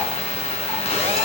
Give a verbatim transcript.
(no speech)